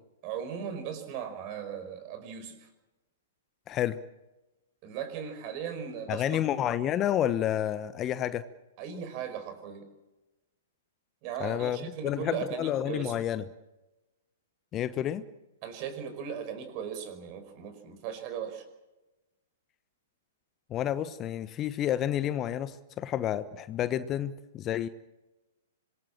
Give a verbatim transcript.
عموما بسمع آه، ابي يوسف. حلو. لكن حاليا بسمع اغاني معينة ولا اي حاجة؟ اي حاجه حرفيا. يعني انا انا ب... شايف ان انا كل بحب اسمع اغانيه له اغاني كويسه. معينة. ايه بتقول ايه؟ انا شايف ان كل اغانيه كويسه، يعني ما ما- ما فيهاش حاجه وحشه. وانا بص يعني في في اغاني ليه معينة الصراحة ب- بحبها جدا، زي